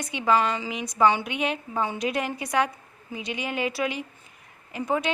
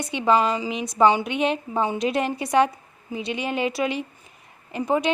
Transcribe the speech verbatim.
इसकी means boundary है, bounded है इनके साथ मीडियली एंड लेटरली। इंपॉर्टेंट